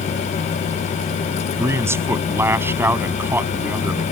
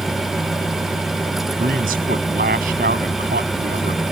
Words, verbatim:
Green's foot lashed out and caught the other.